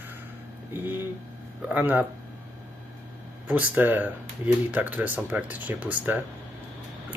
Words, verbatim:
I, a na puste jelita, które są praktycznie puste,